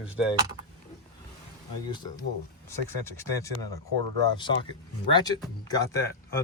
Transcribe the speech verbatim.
Day, I used a little six inch extension and a quarter drive socket and ratchet and got that